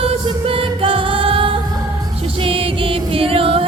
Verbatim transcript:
싶을까? 휴식이 필요해.